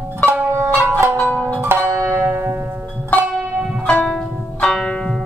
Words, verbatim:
(no speech)